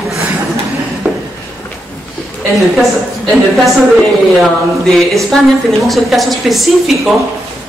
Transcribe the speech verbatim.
En el caso, en el caso de, um, de España tenemos el caso específico